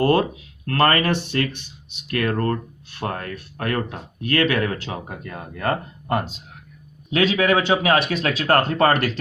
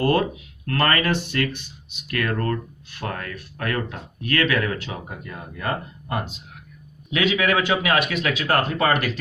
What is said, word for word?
Four minus six square root five iota. ये प्यारे बच्चों आपका क्या आ गया, आंसर आ गया। ले जी प्यारे बच्चों, अपने आज के इस लेक्चर का आखिरी पार्ट देखते हैं।